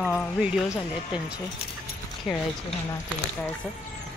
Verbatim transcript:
Videos आले आहेत त्यांचे खेळायचे म्हणा किंवा काय असं.